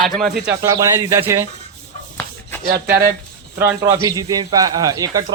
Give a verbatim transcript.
હાથમાંથી ચકલા બનાવી દીધા છે એ અત્યારે ત્રણ ટ્રોફી જીતી એક જ